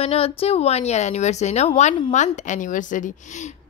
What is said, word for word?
মানে হচ্ছে one year anniversary না ওয়ান মান্থ অ্যানিভার্সারি।